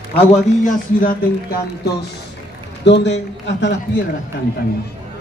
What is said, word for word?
Aguadilla, ciudad de encantos, donde hasta las piedras cantan.